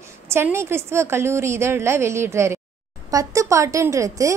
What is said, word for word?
சென்னை கிறிஸ்துவ கல்லூரி இதழில் வெளியிடுறாரு. பத்து பாட்டுன்றது